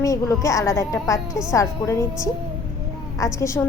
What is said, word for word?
আমি এগুলোকে আলাদা একটা পাত্রে সার্ভ করে নিচ্ছি। আজকে